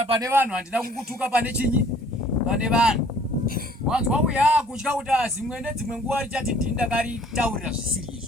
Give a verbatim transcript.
pane vanhu handina kukutuka pane chinyi pane vanhu wanzwa uya kutya kuti azimwene dzimwe nguva richati ndindakaritaurira zvisiri izvo